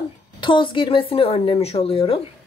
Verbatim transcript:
toz girmesini önlemiş oluyorum.